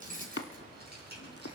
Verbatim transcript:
(no speech)